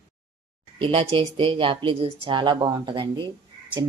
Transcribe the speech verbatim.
ఇలా చేస్తే Apple juice చాలా బాగుంటుందండి. చిన్న